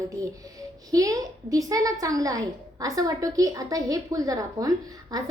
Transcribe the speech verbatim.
हे दिसायला चांगलं आहे, असं वाटतं की आता हे फूल जर आपण असं